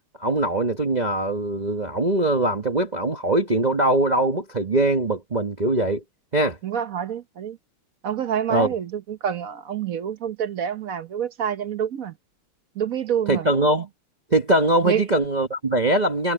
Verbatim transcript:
Ông nội này tôi nhờ ổng làm trang web, ổng hỏi chuyện đâu đâu đâu mất thời gian bực mình kiểu vậy ha. Không có, hỏi đi, hỏi đi. Ông cứ thoải mái, Ờ, tôi cũng cần ông hiểu thông tin để ông làm cái website cho nó đúng mà. Đúng ý tôi thì mà. cần không? Thì cần không hay chỉ Thì cần làm rẻ làm nhanh